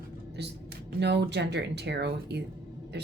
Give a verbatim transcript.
There's no gender in tarot. There's